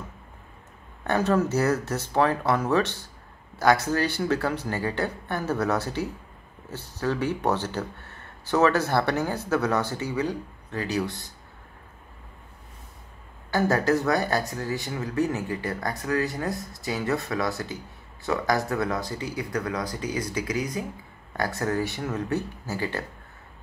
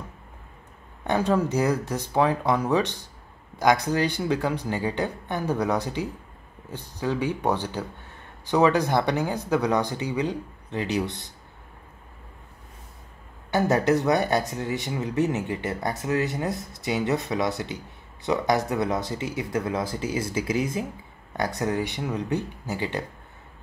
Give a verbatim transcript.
and from there this point onwards the acceleration becomes negative and the velocity will still be positive. So what is happening is the velocity will reduce, and that is why acceleration will be negative. Acceleration is change of velocity. So as the velocity, if the velocity is decreasing, acceleration will be negative.